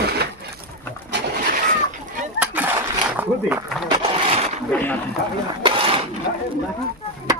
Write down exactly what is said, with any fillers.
Good.